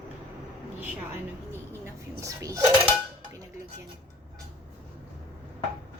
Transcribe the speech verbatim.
Hindi siya, ano, hindi enough yung space na pinaglagyan.